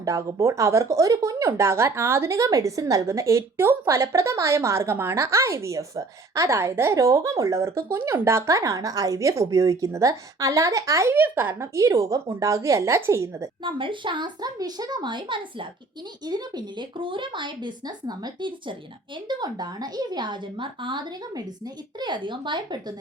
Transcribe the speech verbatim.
ഉണ്ടാകുമ്പോൾ അവർക്ക് ഒരു കുഞ്ഞുണ്ടാകാൻ ആധുനിക മെഡിസിൻ നൽകുന്ന ഏറ്റവും ഫലപ്രദമായ മാർഗമാണ് ഐ വി എഫ്. അതായത് രോഗമുള്ളവർക്ക് കുഞ്ഞുണ്ടാക്കാനാണ് ഐ വി എഫ് ഉപയോഗിക്കുന്നത്, അല്ലാതെ ഐ വി എഫ് കാരണം ഈ രോഗം ഉണ്ടാകുകയല്ല ചെയ്യുന്നത്. നമ്മൾ ശാസ്ത്രം വിശദമായി മനസ്സിലാക്കി. ഇനി ഇതിനു പിന്നിലെ ക്രൂരമായ ബിസിനസ് നമ്മൾ തിരിച്ചറിയണം. എന്തുകൊണ്ടാണ് ഈ വ്യാജന്മാർ ആധുനിക മെഡിസിനെ ഇത്രയധികം ഭയപ്പെടുത്തുന്നത്?